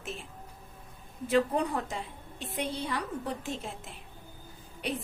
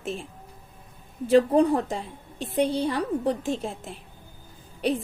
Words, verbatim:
है, जो गुण होता है इसे ही हम बुद्धि कहते हैं।